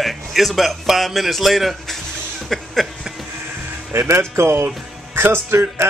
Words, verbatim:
It's about five minutes later, and that's called custard